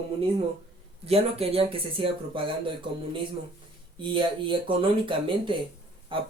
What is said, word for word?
comunismo. Ya no querían que se siga propagando el comunismo y, y económicamente a,